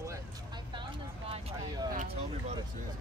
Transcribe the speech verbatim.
I found this guy. Tell me about it,